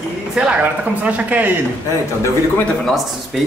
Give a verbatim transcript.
E sei lá, a galera tá começando a achar que é ele. É, então, daí eu vi ele comentando, falei, nossa, que suspeito.